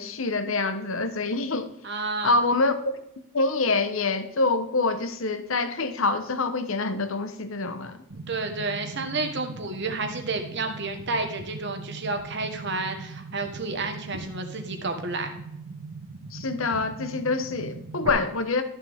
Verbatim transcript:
去的这样子，所以啊、啊，我们我以前也也做过，就是在退潮之后会捡到很多东西这种的。对对，像那种捕鱼还是得让别人带着，这种就是要开船，还要注意安全什么，自己搞不来。是的，这些都是不管，我觉得